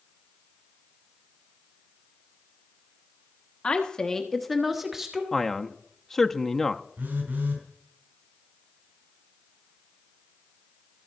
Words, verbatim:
I say it's the most extraordinary. Ion, certainly not.